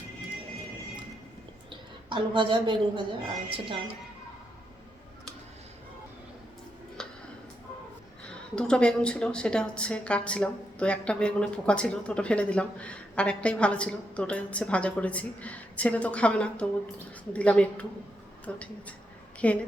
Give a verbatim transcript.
আলু ভাজা, বেগুন ভাজা আর হচ্ছে ডাল। দুটো বেগুন ছিল, সেটা হচ্ছে কাটছিলাম, তো একটা বেগুনে পোকা ছিল তো ওটা ফেলে দিলাম, আর একটাই ভালো ছিল তো ওটা হচ্ছে ভাজা করেছি। ছেলে তো খাবে না, তো দিলাম একটু, তো ঠিক আছে খেয়ে নে।